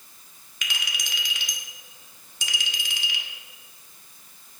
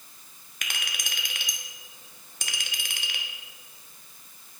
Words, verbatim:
(no speech)